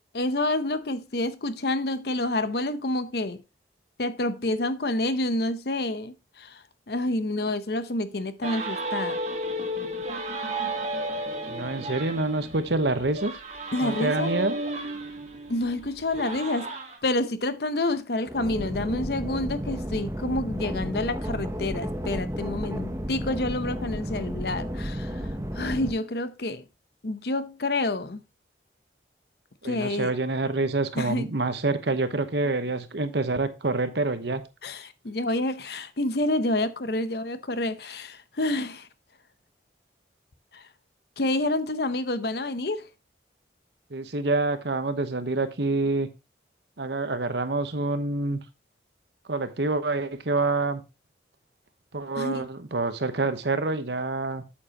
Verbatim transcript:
Eso es lo que estoy escuchando, que los árboles como que te tropiezan con ellos, no sé. Ay, no, eso es lo que me tiene tan asustada. No, ¿en serio? ¿No, no escuchas las risas? ¿No ¿Las te da risas? miedo? No he escuchado las risas, pero estoy tratando de buscar el camino. Dame un segundo que estoy como llegando a la carretera. Espérate un momentico, yo lo con el celular. Ay, yo creo que, yo creo Uy, no se que oyen esas risas como más cerca. Yo creo que deberías empezar a correr, pero ya. ya voy a, en serio, ya voy a correr, ya voy a correr. Ay, ¿qué dijeron tus amigos? ¿Van a venir? Sí, sí, ya acabamos de salir aquí. Aga- agarramos un colectivo ahí que va Ay, por, por cerca del cerro y ya